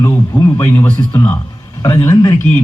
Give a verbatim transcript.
భూమిపై నివసిస్తున్న ప్రజలందరికీ